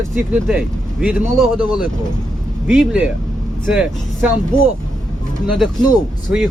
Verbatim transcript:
всіх людей, від малого до великого. Біблія – це сам Бог надихнув своїх